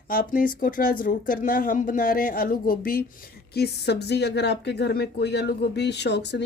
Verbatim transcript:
आपने इसको ट्राई ज़रूर करना। हम बना रहे हैं आलू गोभी की सब्ज़ी। अगर आपके घर में कोई आलू गोभी शौक से नहीं